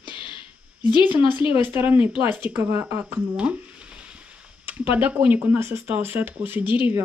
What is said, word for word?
Здесь у нас с левой стороны пластиковое окно. Подоконник у нас остался откосы деревянный.